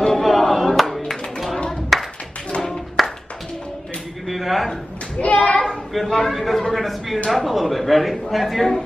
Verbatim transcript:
Think you can do that? Yeah. Good luck, because we're going to speed it up a little bit. Ready? Hands here.